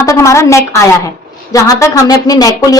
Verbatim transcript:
तक हमारा नेक आया है, जहां तक हमने अपनी नेक को लिया